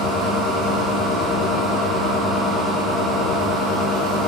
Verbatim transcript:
(no speech)